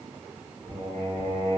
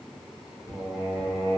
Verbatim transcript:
(no speech)